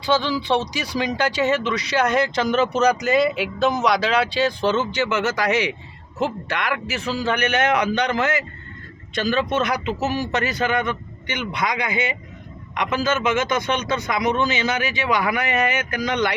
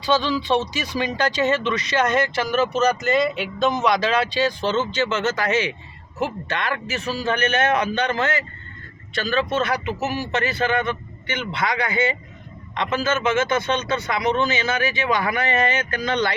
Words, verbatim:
पाच वाजून चौतीस मिनिटाचे हे दृश्य आहे चंद्रपुरातले. एकदम वादळाचे स्वरूप जे बघत आहे, खूप डार्क दिसून झालेलं आहे, अंधारमय. चंद्रपूर हा तुकुम परिसरातील भाग आहे. आपण जर बघत असाल तर सामोरून येणारे जे वाहने आहेत त्यांना लाईट